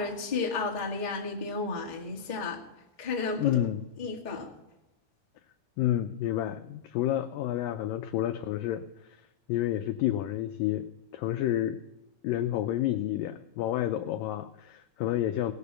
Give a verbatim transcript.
去澳大利亚那边玩一下，看看不同嗯地方。嗯，明白。除了澳大利亚，可能除了城市，因为也是地广人稀，城市人口会密集一点。往外走的话，可能也像